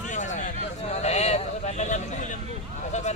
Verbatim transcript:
Eh,